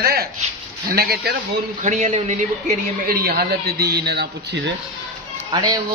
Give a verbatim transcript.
हिन खे चयो न गोरियूं खणी हले उन ॾींहुं केड़ी में अहिड़ी हालत थी हिन सां पुछी अरे